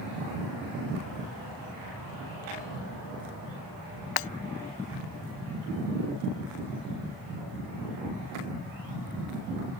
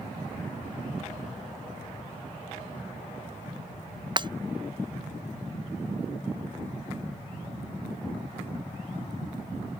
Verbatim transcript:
(no speech)